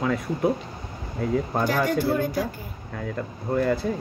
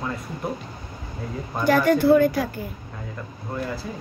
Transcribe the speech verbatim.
মানে সুতো এই যে পাড়া আছে, হ্যাঁ যেটা ধরে আছে